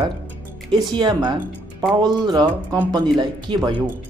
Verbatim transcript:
एसियामा पावल र कम्पनीलाई के भयो?